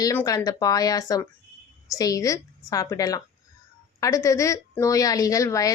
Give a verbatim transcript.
வெல்லம் கலந்த பாயாசம் செய்து சாப்பிடலாம். அடுத்தது நோயாளிகள், வய